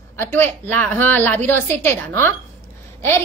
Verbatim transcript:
A twit la ha la bido sit it, no?